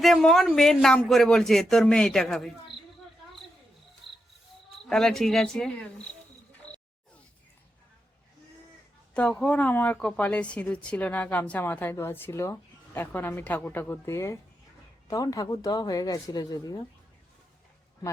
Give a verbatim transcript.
মন মেয়ের নাম করে বলছে তোর মেয়ে এটা খাবে, তাহলে ঠিক আছে। তখন আমার কপালে সিঁদুর ছিল না, গামছা মাথায় দেওয়া ছিল। এখন আমি ঠাকুর ঠাকুর দিয়ে, তখন ঠাকুর দেওয়া হয়ে গেছিল যদিও।